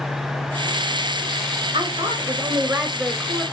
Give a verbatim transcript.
I thought it was only raspberry corn.